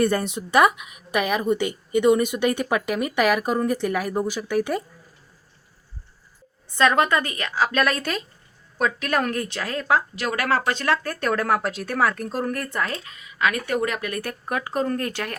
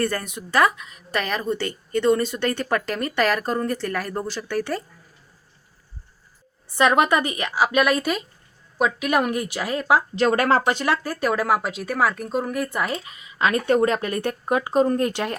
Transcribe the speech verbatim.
डिझाईनसुद्धा तयार होते। हे दोन्हीसुद्धा इथे पट्ट्या मी तयार करून घेतलेल्या आहेत, बघू शकता इथे। सर्वात आधी आपल्याला इथे पट्टी लावून घ्यायची आहे। पा जेवढ्या मापाची लागते तेवढ्या मापाची इथे मार्किंग करून घ्यायचं आहे आणि तेवढे आपल्याला इथे कट करून घ्यायचे आहे